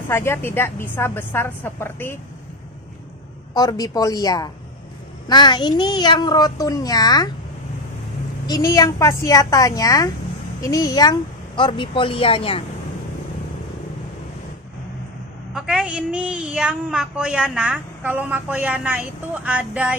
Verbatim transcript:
saja tidak bisa besar seperti Orbipolia. Nah, ini yang rotunnya, ini yang fasciatanya, ini yang Orbipolianya. Oke, ini yang Makoyana. Kalau Makoyana itu ada